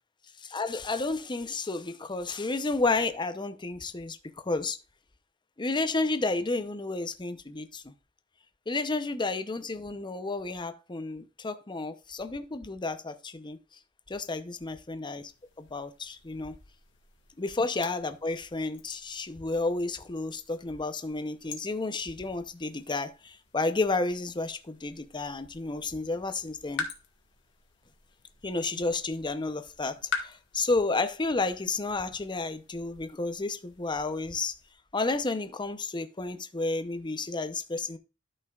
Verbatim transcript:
I, d- I don't think so, because the reason why I don't think so is because relationship that you don't even know where it's going to lead to, relationship that you don't even know what will happen, talk more of, some people do that actually, just like this my friend that I spoke about, you know. Before she had a boyfriend, she were always close, talking about so many things. Even she didn't want to date the guy, but I gave her reasons why she could date the guy, and you know, since ever since then, you know, she just changed and all of that. So I feel like it's not actually ideal, because these people are always, unless when it comes to a point where maybe you see that this person